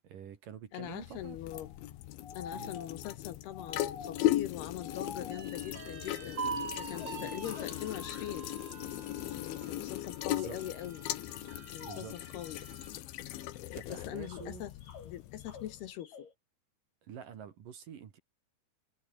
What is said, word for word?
آآ كانوا أنا بيتكلّموا عارفة طبعًا إنه أنا عارفة إنه المسلسل طبعًا خطير وعمل ضجّة جامدة جدًا، جدًا، ده كان في تقريبًا في ألفين وعشرين كان مسلسل قوي أوي، أوي، كان مسلسل بالضبط. قوي، بس أنا أحداثه للأسف للأسف نِفْسي أشوفه. لأ أنا بُصّي أنتِ